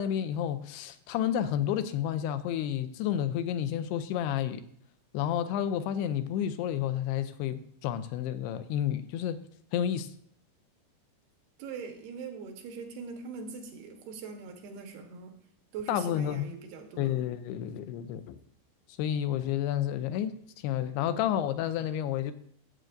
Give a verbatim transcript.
那边以后，他们在很多的情况下会自动的会跟你先说西班牙语，然后他如果发现你不会说了以后，他才会转成这个英语，就是很有意思。对，因为我确实听着他们自己互相聊天的时候，都是大部分都，西班牙语比较多。对对对对对对对对，所以我觉得当时我觉得哎挺有意思，然后刚好我当时在那边，我就